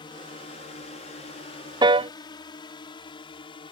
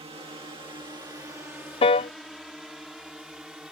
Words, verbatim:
(no speech)